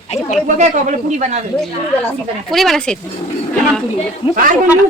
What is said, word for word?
পুরি বানাইছে